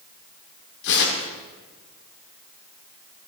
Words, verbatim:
(no speech)